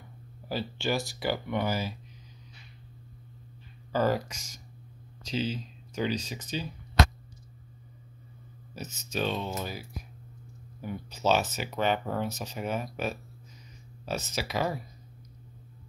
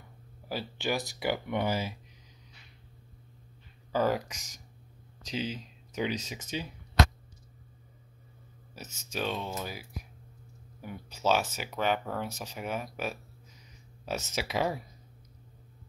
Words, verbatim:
I just got my R X T thirty sixty. It's still like in plastic wrapper and stuff like that, but that's the car.